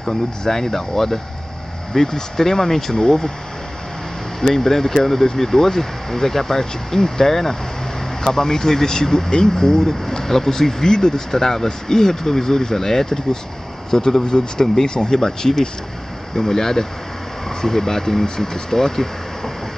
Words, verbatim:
No design da roda, veículo extremamente novo, lembrando que é ano dois mil e doze. Vamos aqui a parte interna, acabamento revestido em couro, ela possui vidros, travas e retrovisores elétricos. Os retrovisores também são rebatíveis, dê uma olhada, se rebatem no simples toque.